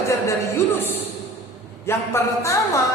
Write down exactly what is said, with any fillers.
Belajar dari Yunus. Yang pertama